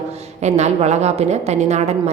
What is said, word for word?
എന്നാൽ വളകാപ്പിന് തനിനാടൻ